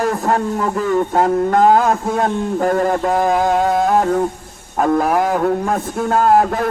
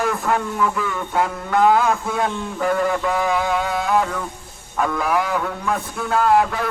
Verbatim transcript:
مغيثا نافعا غير ضار اللهم اسقنا